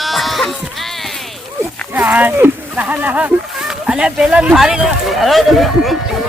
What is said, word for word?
પેલા મારી